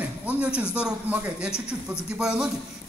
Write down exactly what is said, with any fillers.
Он мне очень здорово помогает. Я чуть-чуть подсгибаю ноги,